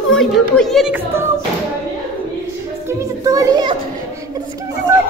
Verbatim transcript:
Ой, какой Ерик стал! Скибиди туалет! Это скибиди туалет!